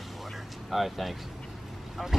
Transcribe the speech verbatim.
All right, thanks. Okay.